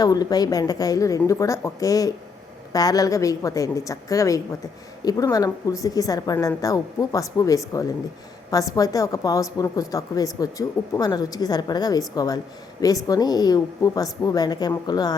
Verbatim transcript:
ఉల్లిపాయ బెండకాయలు రెండు కూడా ఒకే ప్యారలల్గా వేగిపోతాయండి, చక్కగా వేగిపోతాయి. ఇప్పుడు మనం పులుసుకి సరిపడినంత ఉప్పు పసుపు వేసుకోవాలండి. పసుపు అయితే ఒక పావు స్పూన్ కొంచెం తక్కువ వేసుకోవచ్చు. ఉప్పు మన రుచికి సరిపడగా వేసుకోవాలి. వేసుకొని ఈ ఉప్పు పసుపు బెండకాయ ముక్కలు